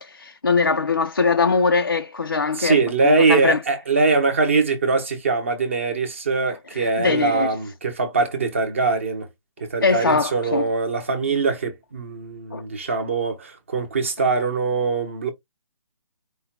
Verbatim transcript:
Non era proprio una storia d'amore, ecco, c'era anche Sì, appunto lei è sempre è lei è una Khaleesi, però si chiama Daenerys, che è la Daenerys. che fa parte dei Targaryen. Che i Targaryen Esatto. sono la famiglia che, mhmm, diciamo conquistarono